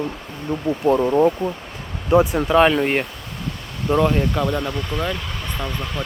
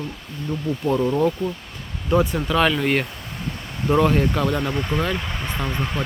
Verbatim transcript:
в будь-яку пору року до центральної дороги, яка веде на Буковель. Ось там знаходиться.